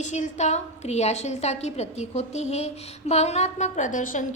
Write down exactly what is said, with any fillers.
क्रियाशीलता क्रियाशीलता की प्रतीक होती है। भावनात्मक प्रदर्शन